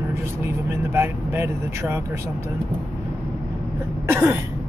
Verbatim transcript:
Or just leave them in the back bed of the truck or something.